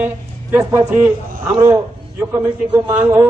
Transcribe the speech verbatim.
त्यसपछि हाम्रो यो कमिटीको माग हो